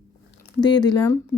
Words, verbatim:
দিয়ে দিলাম